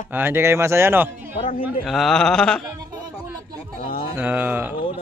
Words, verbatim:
Ah, hindi kayo masaya, no? Parang hindi. Ah. Ah.